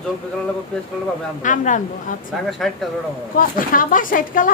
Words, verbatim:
জলপাই কালার লাগবে paste colour পাবে আমরা আনবো আচ্ছা টাকা ষাট কালার আবার ষাট কালার